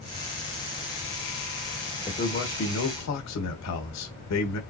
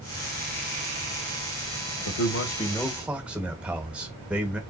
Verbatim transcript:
But there must be no clocks in that palace. They